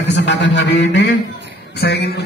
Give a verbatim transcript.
Kesempatan hari ini saya ingin